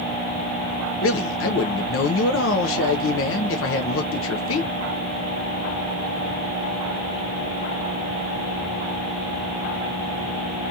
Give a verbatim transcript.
Really, I wouldn't have known you at all, Shaggy Man, if I hadn't looked at your feet.